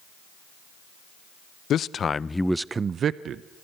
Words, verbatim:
This time he was convicted